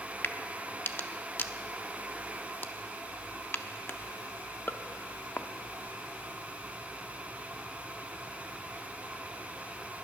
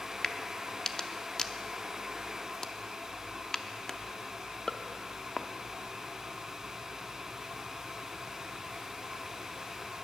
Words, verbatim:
(no speech)